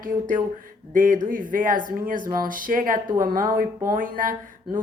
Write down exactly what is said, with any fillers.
aqui o teu dedo e vê as minhas mãos. Chega a tua mão e põe-na no